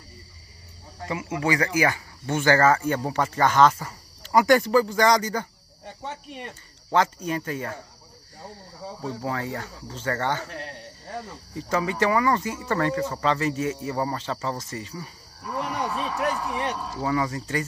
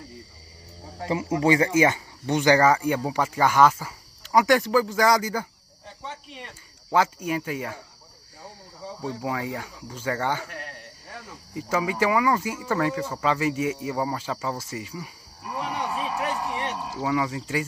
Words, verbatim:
Então, o boi ia buzerar, ia bom pra tirar raça. Onde tem esse boi buzerado, Ida? É quatro mil e quinhentos. quatro mil e quinhentos aí, ó. Boi bom aí, ó, buzerar. E também tem um anãozinho aqui também, pessoal, pra vender. E eu vou mostrar pra vocês. Viu? E o anãozinho três mil e quinhentos. O anãozinho três mil e quinhentos.